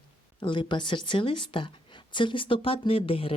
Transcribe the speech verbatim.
Липа серцелиста – це листопадне дерево.